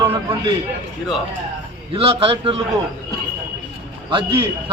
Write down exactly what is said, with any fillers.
ఉన్నటువంటి జిల్లా కలెక్టర్లకు అర్జీ